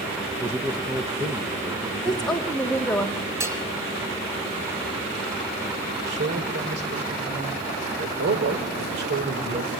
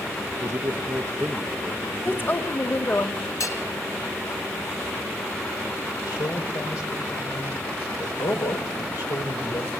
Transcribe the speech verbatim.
Hoe zit het met te vinden? Het is open de window. Zo, dan is het. Oh, schoon.